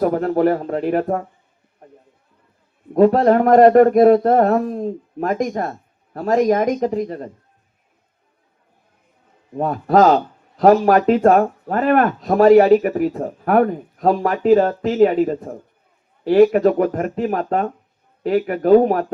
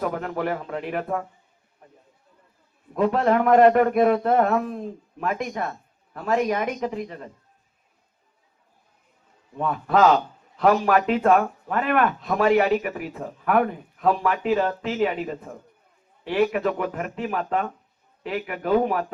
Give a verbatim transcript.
तो भजन बोले हम रेडी रहता। गोपाल हनुमा राठौड़ कह रहा था हम माटी सा हमारी याड़ी कतरी जगत। वाह हाँ हम माटी चा अरे वाह हमारी याड़ी कतरी छ हाँ नहीं हम माटी र तीन याड़ी र छ एक जो को धरती माता एक गौ माता